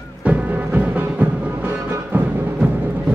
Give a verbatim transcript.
(no speech)